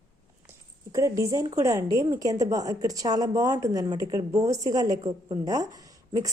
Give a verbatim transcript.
ఇక్కడ డిజైన్ కూడా అండి మీకు ఎంత బా ఇక్కడ చాలా బాగుంటుంది అనమాట. ఇక్కడ బోసిగా లేకోకుండా మీకు